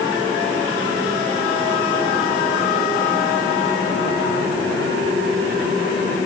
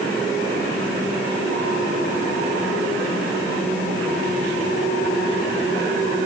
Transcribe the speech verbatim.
(no speech)